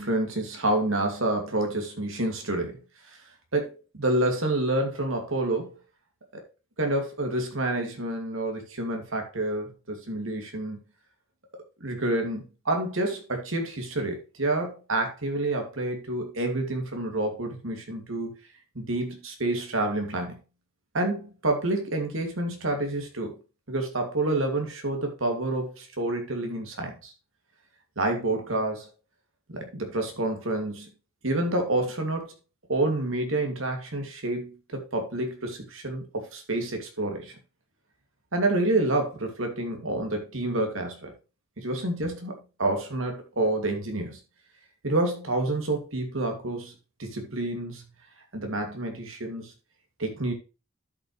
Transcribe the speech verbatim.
Difference is how NASA approaches missions today. Like the lesson learned from Apollo, uh, kind of uh, risk management or the human factor, the simulation, recurrent, aren't just achieved history. They are actively applied to everything from robotic mission to deep space travel and planning. And public engagement strategies too, because the Apollo eleven showed the power of storytelling in science. Live broadcasts, like the press conference, even the astronauts' own media interaction shaped the public perception of space exploration. And I really love reflecting on the teamwork as well. It wasn't just the astronaut or the engineers. It was thousands of people across disciplines and the mathematicians, technicians